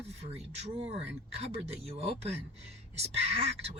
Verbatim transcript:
Every drawer and cupboard that you open is packed with